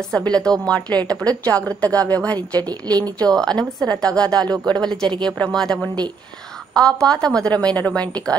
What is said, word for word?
సభ్యులతో మాట్లాడేటప్పుడు జాగ్రత్తగా వ్యవహరించండి. లేనిచో అనవసర తగాదాలు, గొడవలు జరిగే ప్రమాదం ఉంది. ఆ పాత మధురమైన రొమాంటిక్